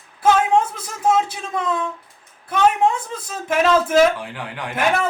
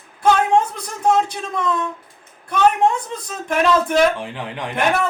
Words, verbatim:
Kaymaz mısın tarçınıma? Kaymaz mısın? Penaltı. Aynen aynen aynen. Penaltı.